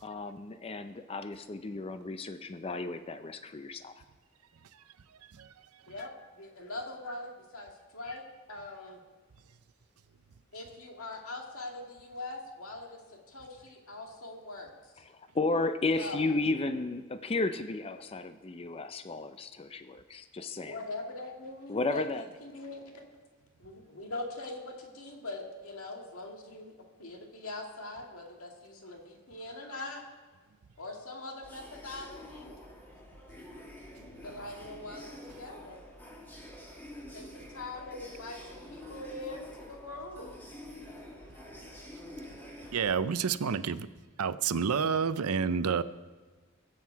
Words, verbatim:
um, and obviously do your own research and evaluate that risk for yourself. Yep. Another one besides strike, um, if you are outside of the U S, Wallet of Satoshi also works. Or if you even appear to be outside of the U S, Wallet of Satoshi works. Just saying. Whatever that means. Whatever that means. We don't tell you what to do, but, you know, as long as you appear to be outside, whether that's using a V P N or not, or some other methodology, the Lightning Wallet together. Take your time and invite some people into the room. Yeah, we just want to give out some love and uh